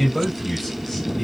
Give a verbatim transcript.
In both uses,